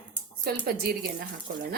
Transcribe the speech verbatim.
ಸ್ವಲ್ಪ ಜೀರಿಗೆನ ಹಾಕೊಳ್ಳೋಣ.